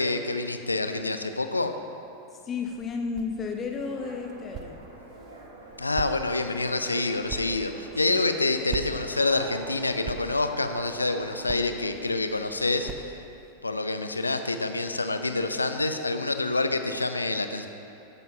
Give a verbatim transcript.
que viniste a Argentina hace poco? Sí, fui en febrero de este año. Ah, bueno, que venían a seguir, a seguir. ¿Qué hay algo que te interese conocer de Argentina, que no conozcas, más allá de Buenos Aires, que creo que conoces, por lo que mencionaste, y también San Martín de los Andes? ¿Algún otro lugar que te llame la atención?